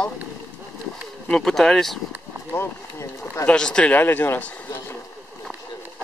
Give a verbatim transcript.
Ну, пытались. Ну, не, не пытались. Даже стреляли один раз.